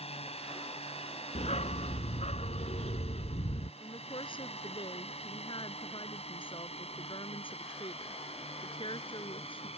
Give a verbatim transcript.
In the course of the day he had provided himself with the garments of a trader, the character which he